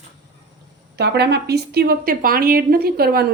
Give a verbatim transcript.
તો આપણે આમાં પીસતી વખતે પાણી એડ નથી કરવાનું